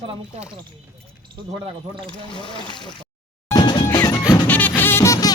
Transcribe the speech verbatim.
চলা মুখ করা তো ধরে রাখো ধরে রাখো ধরে রাখো